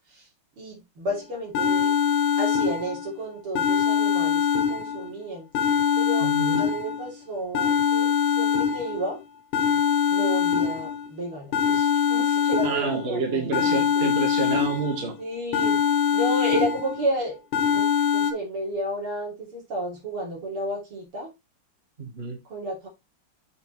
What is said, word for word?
Y básicamente hacían esto con todos los animales que consumían. Pero a mí me pasó que siempre que iba me volvía vegana. Ni siquiera ah, porque te, impresion, te impresionaba mucho. Sí, no, era como que, no sé, media hora antes estabas jugando con la vaquita, uh-huh. con la